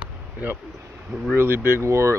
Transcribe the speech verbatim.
Yep, a really big war.